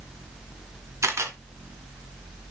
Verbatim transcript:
(no speech)